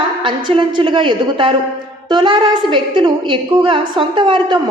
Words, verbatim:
అంచెలంచెలుగా ఎదుగుతారు. తులారాశి వ్యక్తులు ఎక్కువగా సొంత వారితో